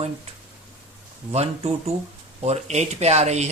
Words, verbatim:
point one two to और eight पे आ रही है